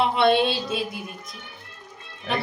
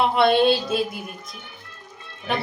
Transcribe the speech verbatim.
হয় দিয়ে দিচ্ছি।